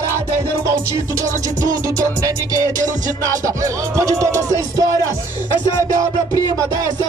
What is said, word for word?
Herdeiro maldito, dono de tudo, dono nem ninguém, herdeiro de nada. Pode tomar essa história, essa é minha obra-prima, dessa